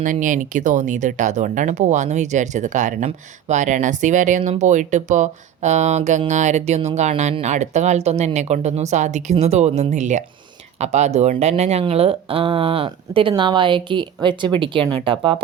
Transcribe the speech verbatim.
തന്നെയാണ് എനിക്ക് തോന്നിയത് കേട്ടോ. അതുകൊണ്ടാണ് പോവാമെന്ന് വിചാരിച്ചത്. കാരണം വാരാണസി വരെയൊന്നും പോയിട്ട് ഇപ്പോൾ ഗംഗാ ആരതിയൊന്നും കാണാൻ അടുത്ത കാലത്തൊന്നും എന്നെ കൊണ്ടൊന്നും സാധിക്കുമെന്ന് തോന്നുന്നില്ല. അപ്പോൾ അതുകൊണ്ട് തന്നെ ഞങ്ങൾ തിരുനാവായക്ക് വെച്ച് പിടിക്കുകയാണ് കേട്ടോ. അപ്പോൾ